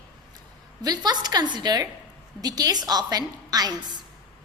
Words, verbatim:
We'll first consider the case of an ions.